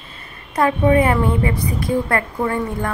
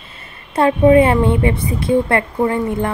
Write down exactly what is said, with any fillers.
তারপরে আমি পেপসিকেও প্যাক করে নিলাম।